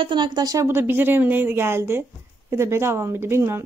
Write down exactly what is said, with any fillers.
Zaten arkadaşlar bu da bir liraya mı ne geldi? Ya da bedava mıydı bilmiyorum.